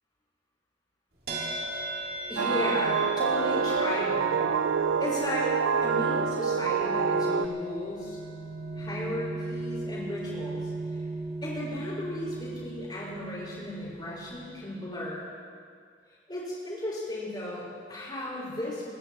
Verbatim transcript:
Yeah, totally tribal. It's like a mini society that its own rules, hierarchies, and rituals. And the boundaries between admiration and aggression can blur. It's interesting, though, how this